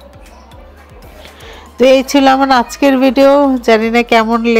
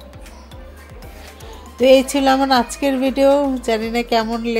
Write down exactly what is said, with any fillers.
তো এই ছিল আমার আজকের ভিডিও, জানি না কেমন